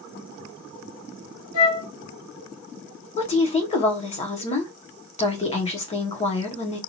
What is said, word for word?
"What do you think of all this, Ozma?" Dorothy anxiously inquired when they